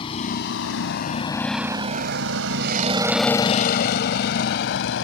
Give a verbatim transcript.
(no speech)